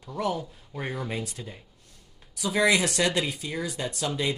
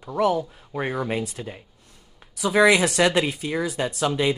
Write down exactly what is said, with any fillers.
parole, where he remains today. Silveri has said that he fears that someday